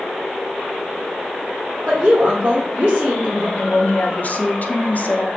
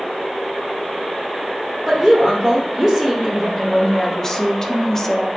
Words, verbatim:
But you, uncle, you seem to be the one who had received him, he said.